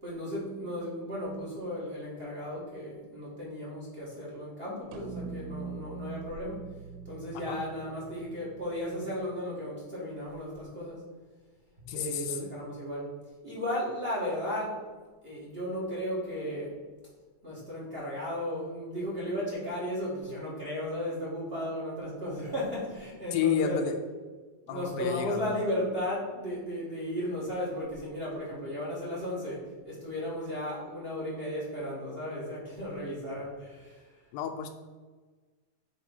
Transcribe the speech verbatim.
Pues no sé, no, bueno, puso el, el encargado que no teníamos que hacerlo en campo, pues, o sea que no, no, no había problema. Entonces ya Ajá. nada más dije que podías hacerlo, ¿no? Lo que nosotros terminamos las otras cosas. Sí, sí, sí, sí. Lo dejamos igual. Igual, la verdad, eh, yo no creo que nuestro encargado dijo que lo iba a checar y eso, pues yo no creo, ¿sabes? Está ocupado con otras cosas. Entonces, sí, ya me... Nos tomamos la libertad de, de, de irnos, ¿sabes? Porque si, mira, por ejemplo, ya van a ser las once, estuviéramos ya una hora y media esperando, ¿sabes? A que nos revisaran. No, pues